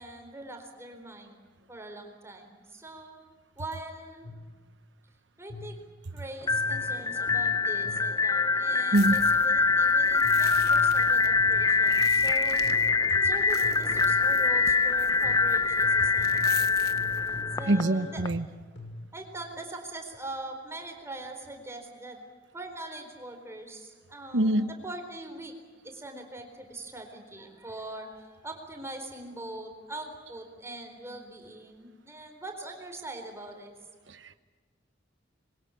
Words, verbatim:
and relax their mind for a long time. So, while critic raised concerns about this about and flexibility within twenty-four seven operations, so service industries or roles where coverage is essential. So, the, Exactly. I thought the success of many trials suggests that for knowledge workers, um, the Mhm. four-day week is an effective strategy for optimizing both output and well-being. And what's on your side about this?